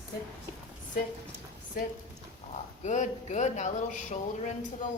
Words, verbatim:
Sit, sit, sit. Ah, good, good. Now a little shoulder into the